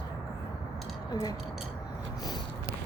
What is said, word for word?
Okay.